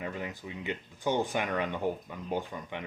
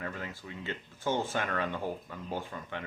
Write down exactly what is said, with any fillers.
everything, so we can get the total center on the whole on both front fenders.